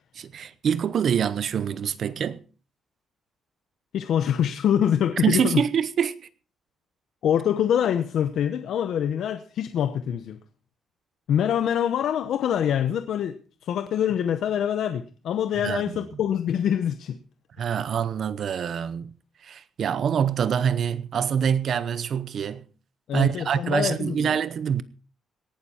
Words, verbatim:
Ş- İlkokulda iyi anlaşıyor muydunuz peki? Hiç konuşmuşluğumuz yok biliyor musun? Ortaokulda da aynı sınıftaydık ama böyle final hiç muhabbetimiz yok. Merhaba merhaba var ama o kadar yani. Sırf böyle sokakta görünce mesela merhaba derdik. Ama o da yani aynı Ha, sınıfta olduğumuzu bildiğimiz için. ha, anladım. Ya o noktada hani aslında denk gelmesi çok iyi. Evet Bence evet, sen bayağı arkadaşlarınızı yakınmışsın. ilerletin.